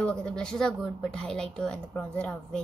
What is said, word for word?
Okay, the blushes are good, but highlighter and the bronzer are very